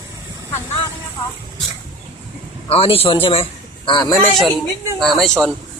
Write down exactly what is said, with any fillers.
หันหน้าได้ไหมคะอ๋อนี่ชนใช่ไหมอ่าไม่ไม่ชนอ่าไม่ชน